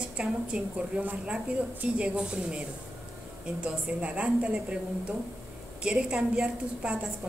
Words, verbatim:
Buscamos quién corrió más rápido y llegó primero. Entonces la Danta le preguntó, ¿quieres cambiar tus patas con